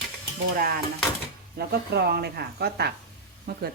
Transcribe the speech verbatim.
โบราณนะคะแล้วก็กรองเลยค่ะก็ตักมะเขือ